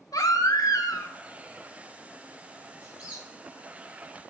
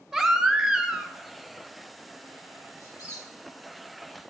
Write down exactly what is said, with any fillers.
(no speech)